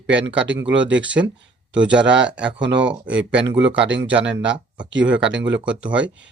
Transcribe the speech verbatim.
pan কাটিংগুলো দেখছেন, তো যারা এখনও এই প্যানগুলো কাটিং জানেন না বা কীভাবে কাটিংগুলো করতে হয়,